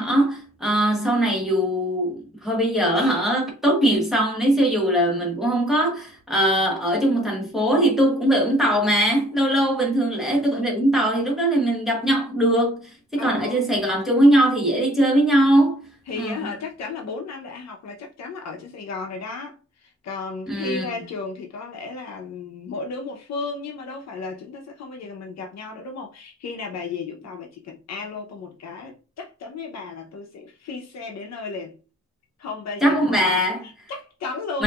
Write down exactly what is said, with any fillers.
Ờ, ờ, sau này dù thôi bây giờ hả tốt nghiệp xong nếu cho dù là mình cũng không có ờ, ở trong một thành phố thì tôi cũng về Vũng Tàu mà lâu lâu bình thường lễ tôi vẫn về Vũng Tàu thì lúc đó thì mình gặp nhau cũng được, chứ còn ở Ờ, trên Sài Gòn chung với nhau thì dễ đi chơi với nhau. Ừ. thì hả, chắc chắn là bốn năm đại học là chắc chắn là ở trên Sài Gòn rồi đó. Còn khi ra Ừ. trường thì có lẽ là mỗi đứa một phương, nhưng mà đâu phải là chúng ta sẽ không bao giờ mình gặp nhau nữa, đúng không? Khi nào bà về Vũng Tàu, bà chỉ cần alo tôi một cái, chắc chắn với bà là tôi sẽ phi xe đến nơi liền, không bao Chắc giờ không mà bà? chắc chắn luôn.